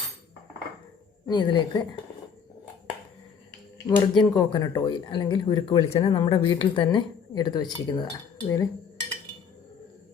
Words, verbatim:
ഇനി ഇതിലേക്ക് virgin coconut oil അല്ലെങ്കിൽ ഉരുക്ക് വെളിച്ചെണ്ണ നമ്മുടെ വീട്ടിൽ തന്നെ എടുത്ത് വെച്ചിരിക്കുന്നതാണ്. ഇതിൽ